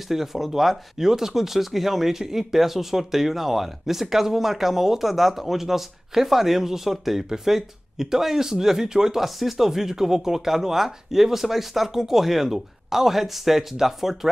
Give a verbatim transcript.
esteja fora do ar e outras condições que realmente impeçam o sorteio na hora. Nesse caso eu vou marcar uma outra data onde nós refaremos o sorteio, perfeito? Então é isso, no dia vinte e oito assista ao vídeo que eu vou colocar no ar e aí você vai estar concorrendo ao headset da Fortran